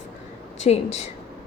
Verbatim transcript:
change.